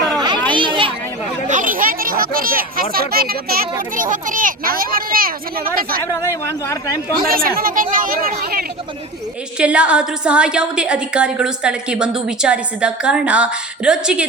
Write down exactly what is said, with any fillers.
ಅಲ್ಲಿ ಹೇಳ್ತೀರಿ ಹೋಗ್ತೀರಿ ಹತ್ತು ರೂಪಾಯಿ ನಮ್ಮ ಕೈ ಕೊಡ್ತೀರಿ ಹೋಗ್ತೀರಿ ನಾವ್ ಏನ್ ಮಾಡಿದ್ರೆ ಇಷ್ಟೆಲ್ಲ ಆದ್ರೂ ಸಹ ಯಾವುದೇ ಅಧಿಕಾರಿಗಳು ಸ್ಥಳಕ್ಕೆ ಬಂದು ವಿಚಾರಿಸಿದ ಕಾರಣ ರೊಚ್ಚಿಗೆ